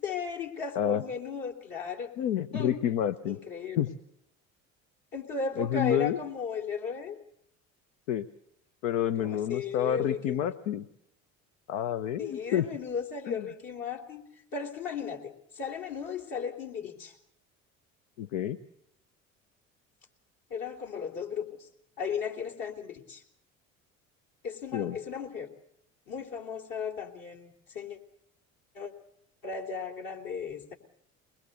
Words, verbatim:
histéricas con Ah, menudo, claro. Mm, Ricky Martin. increíble. En tu Ese época no era es, como el R B, sí, pero de como menudo no así, estaba Ricky Ricky. Martin. Ah, ¿ves? Sí, de menudo salió Ricky Martin. Pero es que imagínate, sale menudo y sale Timbiriche. Ok. Eran como los dos grupos. Adivina quién está en Timbiriche. Es una, No. es una mujer muy famosa también, señora ya grande, está